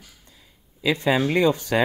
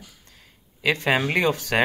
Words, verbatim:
A family of sets